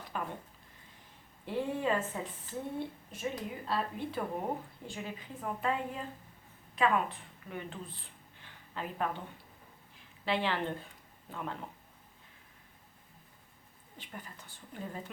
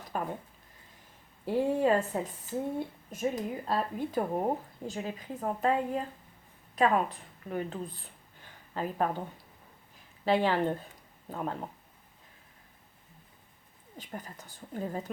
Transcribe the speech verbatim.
Pardon. Et euh, celle-ci, je l'ai eue à huit euros et je l'ai prise en taille quarante, le douze. Ah oui, pardon. Là, il y a un nœud, normalement. Je n'ai pas fait attention. Les vêtements.